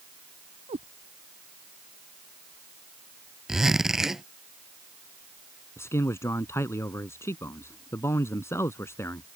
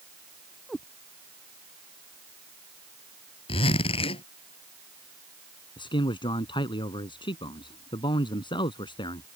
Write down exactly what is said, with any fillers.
The skin was drawn tightly over his cheekbones. The bones themselves were staring.